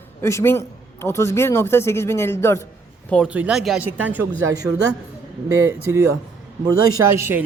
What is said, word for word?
üç bin otuz bir nokta sekiz bin elli dört portuyla gerçekten çok güzel. Şurada belirtiliyor. Burada şarj şeyleri.